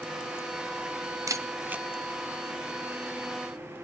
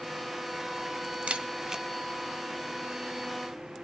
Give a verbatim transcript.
(no speech)